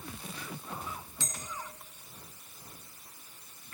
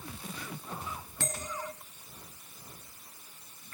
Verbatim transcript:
(no speech)